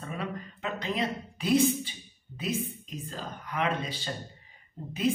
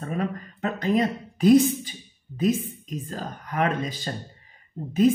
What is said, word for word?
સર્વનામ. પણ અહીંયા ધીસ છે, this is a hard lesson. This